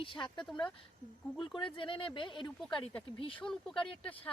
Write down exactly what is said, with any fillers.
এই শাকটা তোমরা গুগল করে জেনে নেবে এর উপকারিতা কি, ভীষণ উপকারী একটা শাক।